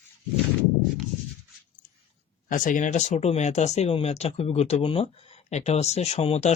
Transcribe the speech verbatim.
আচ্ছা, এখানে একটা ছোট ম্যাথ আছে এবং ম্যাথটা খুবই গুরুত্বপূর্ণ। একটা হচ্ছে সমতার